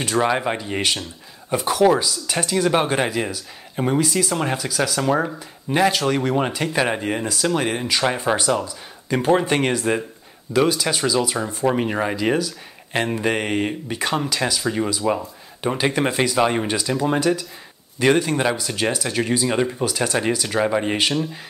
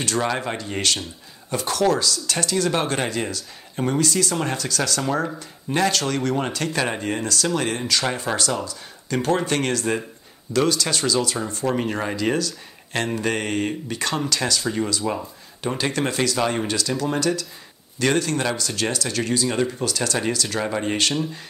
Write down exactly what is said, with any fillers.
to drive ideation. Of course, testing is about good ideas, and when we see someone have success somewhere, naturally we want to take that idea and assimilate it and try it for ourselves. The important thing is that those test results are informing your ideas, and they become tests for you as well. Don't take them at face value and just implement it. The other thing that I would suggest as you're using other people's test ideas to drive ideation